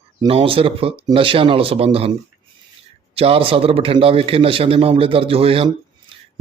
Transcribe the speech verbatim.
ਨੌ ਸਿਰਫ ਨਸ਼ਿਆਂ ਨਾਲ ਸੰਬੰਧ ਹਨ। ਚਾਰ ਸਦਰ ਬਠਿੰਡਾ ਵਿਖੇ ਨਸ਼ਿਆਂ ਦੇ ਮਾਮਲੇ ਦਰਜ ਹੋਏ ਹਨ।